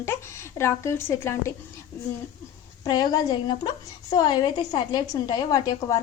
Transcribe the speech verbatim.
అంటే రాకెట్స్ ఇట్లాంటి ప్రయోగాలు జరిగినప్పుడు సో ఏవైతే శాటిలైట్స్ ఉంటాయో వాటి యొక్క